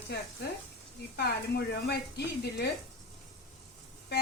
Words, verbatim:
ചേർത്ത് ഈ പാല് മുഴുവൻ വറ്റി ഇതിൽ